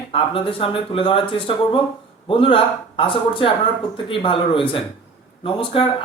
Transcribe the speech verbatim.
আপনাদের সামনে তুলে ধরার চেষ্টা করব। বন্ধুরা, আশা করছি আপনারা প্রত্যেকেই ভালো রয়েছেন। নমস্কার।